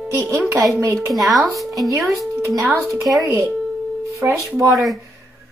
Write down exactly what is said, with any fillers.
The Incas made canals and used the canals to carry it fresh water